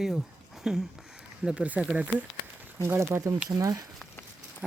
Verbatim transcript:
ஐயோ இந்த பெருசாக கிடக்கு. அங்கால பார்த்தோம்னு சொன்னால்